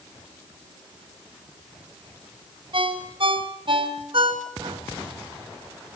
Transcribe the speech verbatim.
(no speech)